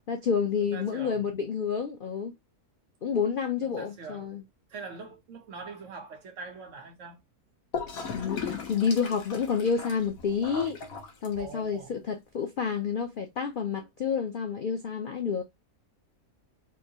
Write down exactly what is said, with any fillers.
Ra trường thì Ra mỗi người trường. một định hướng. Ừ, cũng bốn năm chứ Lúc ra bộ trường. trời. Thế là lúc lúc nó đi du học và chia tay luôn à hay sao? Thì đi du học vẫn còn yêu xa một tí, xong về sau thì Ồ. sự thật phũ phàng thì nó phải táp vào mặt chứ làm sao mà yêu xa mãi được.